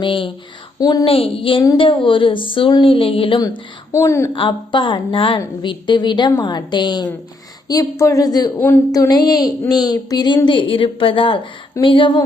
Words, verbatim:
உன்னை எந்த ஒரு சூழ்நிலையிலும் உன் அப்பா நான் விட்டுவிட மாட்டேன். இப்பொழுது உன் துணையை நீ பிரிந்து இருப்பதால் மிகவும்